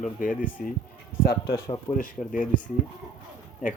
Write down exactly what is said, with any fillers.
দিয়ে দিছি, চারটা সব পরিষ্কার দিয়ে দিছি।